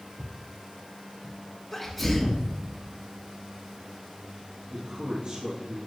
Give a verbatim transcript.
The courts got to be